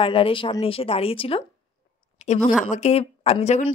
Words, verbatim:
পার্লারের সামনে এসে দাঁড়িয়েছিল এবং আমাকে আমি যখন